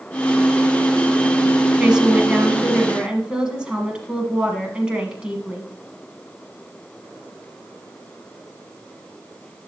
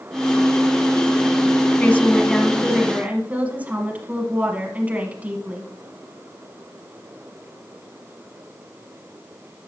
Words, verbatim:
Tracy went down to the river and filled his helmet full of water and drank deeply.